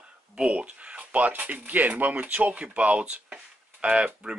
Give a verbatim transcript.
board. But again, when we talk about uh,